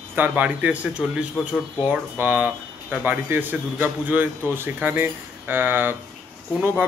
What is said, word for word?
তার বাড়িতে এসছে চল্লিশ বছর পর বা তার বাড়িতে এসছে দুর্গা পুজোয়, তো সেখানে কোনোভাবে